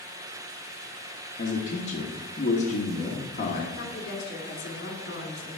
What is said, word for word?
As a teacher, who was Julia? Hi. Doctor Dexter has some rough drawings.